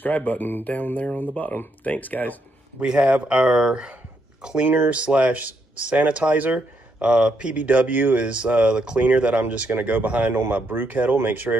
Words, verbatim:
subscribe button down there on the bottom. Thanks, guys. We have our cleaner slash sanitizer. Uh, P B W is uh, the cleaner that I'm just going to go behind on my brew kettle, make sure